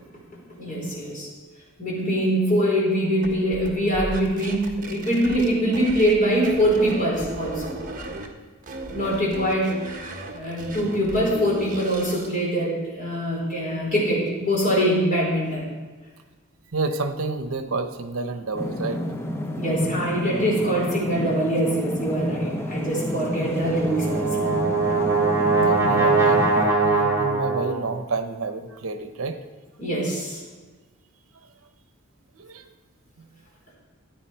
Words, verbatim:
Yes, yes. Between four, we will play. We are between. It will be. It will be played by four peoples also. Not required. Uh, two pupils. Four people also play that uh, ca- cricket. Oh, sorry, badminton. Yeah, it's something they call single and doubles, right? Yes, uh, it is called single double. Yes, yes, you are right. I just forget the rules also. Yeah, and it would be a very long time you haven't played it, right? Yes.